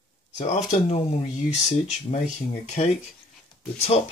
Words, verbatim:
So after normal usage, making a cake, the top